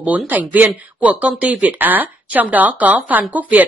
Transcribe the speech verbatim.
bốn thành viên của công ty Việt Á, trong đó có Phan Quốc Việt,